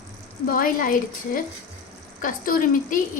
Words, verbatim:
Boil ஆயிடுச்சு. கஸ்தூரி மெத்தி